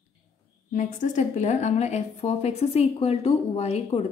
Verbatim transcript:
next സ്റ്റെപ്പിൽ നമ്മൾ F of X is equal to Y കൊടുത്തു